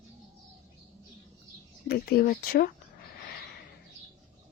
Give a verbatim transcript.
দেখতেই পাচ্ছ।